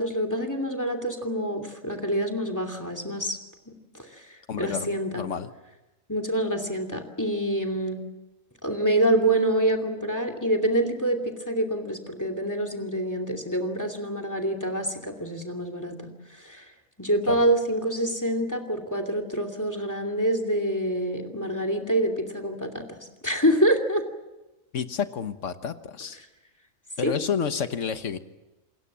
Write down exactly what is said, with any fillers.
Pues lo que pasa es que el más barato es como, uf, la calidad es más baja, es más Hombre, claro, grasienta, normal. mucho más grasienta. Y mm, me he ido al bueno hoy a comprar y depende del tipo de pizza que compres, porque depende de los ingredientes. Si te compras una margarita básica, pues es la más barata. Yo he Claro. pagado cinco sesenta por cuatro trozos grandes de margarita y de pizza con patatas. Pizza con patatas. Pero eso ¿Sí? no es sacrilegio aquí.